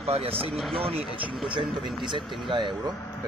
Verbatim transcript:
pari a sei milioni e cinquecentoventisette mila euro.